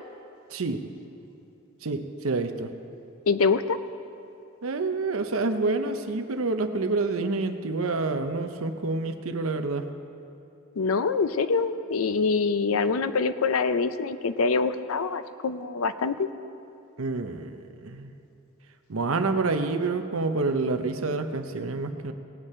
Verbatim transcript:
Sí, sí, sí la he visto. ¿Y te gusta? Eh, o sea, es buena, sí, pero las películas de Disney antiguas no son como mi estilo, la verdad. ¿No? ¿En serio? ¿Y alguna película de Disney que te haya gustado, así como bastante? Mm. Moana por ahí, pero como por la risa de las canciones más que nada.